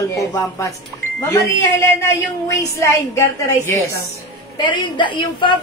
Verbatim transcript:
yes. po Vampas. Mama Ria Helena, yung waistline, garterized yes. ito. Pero yung, yung